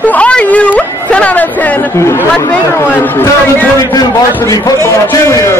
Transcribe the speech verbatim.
Who are you? ten out of ten. My favorite one. twenty twenty-two varsity football cheerleader.